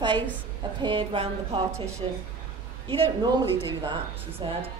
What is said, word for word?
Face appeared round the partition. "You don't normally do that," she said.